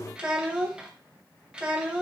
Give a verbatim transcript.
Mami, mami.